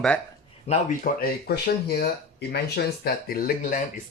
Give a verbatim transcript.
Back. Now we got a question here. It mentions that the link length is